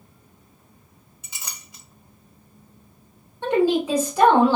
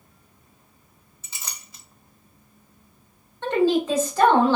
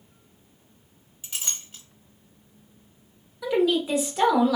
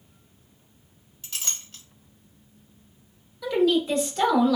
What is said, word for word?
Underneath this stone